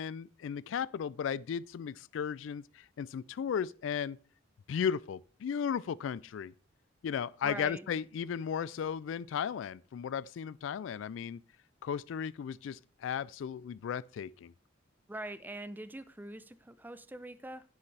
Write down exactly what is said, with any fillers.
in in the capital, but I did some excursions and some tours, and beautiful, beautiful country. You know, I gotta Right. say even more so than Thailand from what I've seen of Thailand. I mean, Costa Rica was just absolutely breathtaking. Right, and did you cruise to Co Costa Rica?